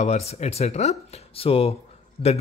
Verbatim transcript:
hours, et cetera. So